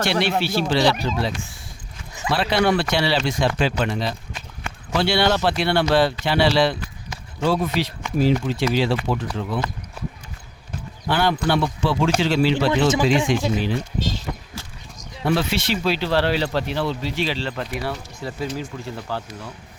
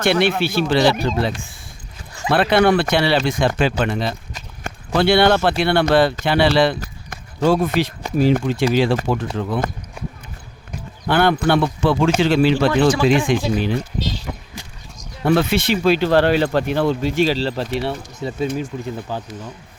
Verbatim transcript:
Chennai phishing brother triple X. மறக்காம நம்ம சேனலை அப்படி சப்ஸ்கிரைப் பண்ணுங்கள். கொஞ்ச நாளாக பார்த்தீங்கன்னா நம்ம சேனலில் ரோகு ஃபிஷ் மீன் பிடிச்ச வீடியோ தான் போட்டுட்ருக்கோம். ஆனால் நம்ம இப்போ பிடிச்சிருக்க மீன் பார்த்திங்கன்னா ஒரு பெரிய சைஸ் மீன். நம்ம ஃபிஷ்ஷிங் போயிட்டு வர வழியில் பார்த்தீங்கன்னா ஒரு பிரிட்ஜு கடையில் பார்த்தீங்கன்னா சில பேர் மீன் பிடிச்சிருந்த பார்த்துருந்தோம்.